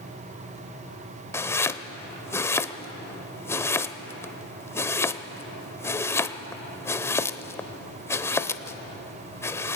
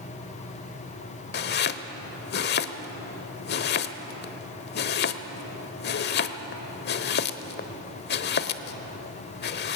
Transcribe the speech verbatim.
(no speech)